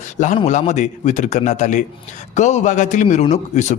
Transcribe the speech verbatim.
लहान मुलांमध्ये वितरित करण्यात आले. क विभागातील मिरवणूक वीस